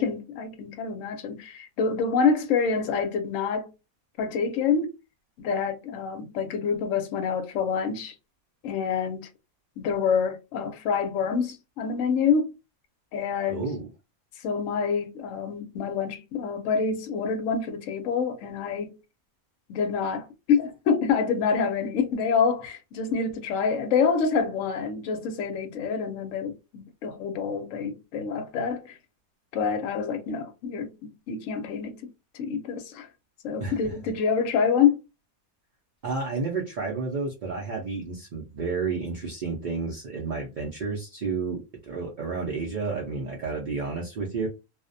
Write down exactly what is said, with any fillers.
can, I can kind of imagine. The, the one experience I did not partake in, that um, like a group of us went out for lunch and there were uh, fried worms on the menu. And Ooh. so my um, my lunch uh, buddies ordered one for the table, and I did not. I did not have any. They all just needed to try it. They all just had one, just to say they did, and then they the whole bowl they they left that. But I was like, no, you're you can't pay me to to eat this. So did did you ever try one? Uh, I never tried one of those, but I have eaten some very interesting things in my ventures to around Asia. I mean, I gotta be honest with you.